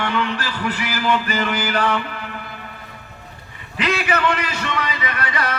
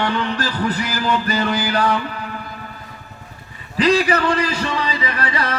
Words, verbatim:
আনন্দে খুশির মধ্যে রইলাম। ঠিক এমনই সময় দেখা যায়